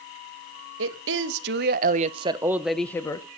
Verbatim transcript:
"It is Julia Eliot," said old Lady Hibbert.